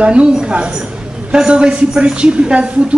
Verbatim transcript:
La nuca, da dove si precipita il futuro.